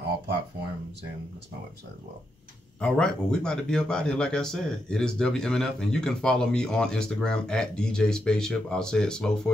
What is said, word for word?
all platforms, and that's my website as well. All right, well, we about to be up out here. Like I said, it is W M N F, and you can follow me on Instagram at D J Spaceship. I'll say it slow for you.